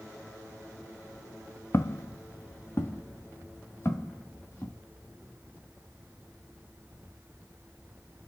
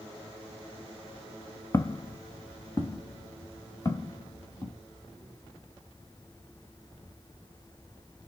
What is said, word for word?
(no speech)